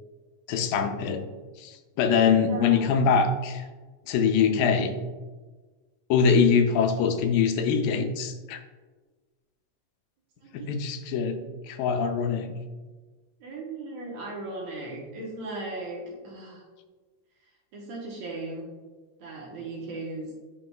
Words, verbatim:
to stamp it. But then when you come back to the U K, all the E U passports can use the e-gates. It's just uh, quite ironic. It's very ironic. It's like, uh, it's such a shame that the U K is